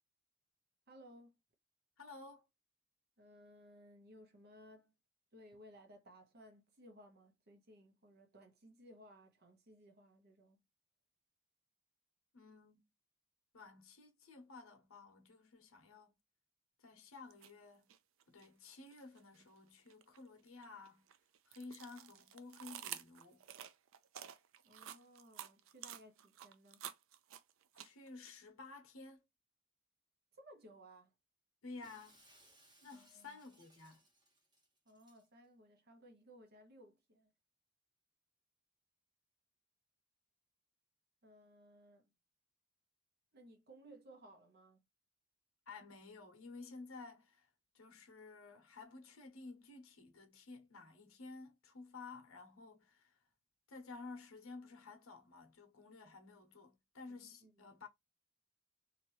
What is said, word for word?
Hello，Hello，嗯，你有什么对未来的打算计划吗？最近或者短期计划、长期计划这种？嗯，短期计划的话，我就是想要在下个月，不对，七月份的时候去克罗地亚黑山和波黑旅游，哦，去大概几天呢？去十八天。这么久啊？对呀，那三个国家。哦，三个国家，差不多一个国家六天。嗯，那你攻略做好了吗？哎，没有，因为现在就是还不确定具体的天哪一天出发，然后再加上时间不是还早嘛，就攻略还没有做。但是西呃嗯，八